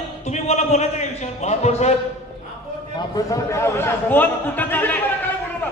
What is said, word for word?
तुम्ही बोला बोलायचं या विषयावर. महापौर साहेब, महापौर साहेब या विषयावर कोण कुठं चाललंय